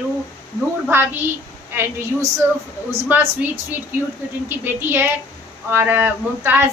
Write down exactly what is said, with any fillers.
नूर भाभी and Yusuf, उज़मा sweet sweet cute cute इनकी बेटी है, और मुमताज़